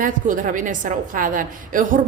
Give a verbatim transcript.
aadkooda raba inay sare u qaadaan ee